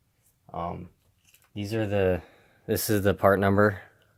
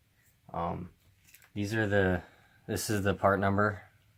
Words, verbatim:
Um, these are the, this is the part number